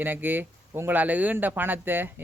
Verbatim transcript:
எனக்கு உங்களால் ஈண்ட பணத்தை